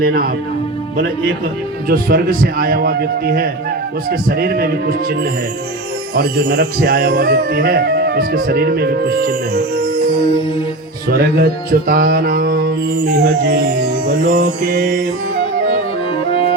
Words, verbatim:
देना आप बोले एक जो स्वर्ग से आया हुआ व्यक्ति है उसके शरीर में भी कुछ चिन्ह है और जो नरक से आया हुआ व्यक्ति है उसके शरीर में भी कुछ चिन्ह है। स्वर्गच्युतानां इह जीवलोके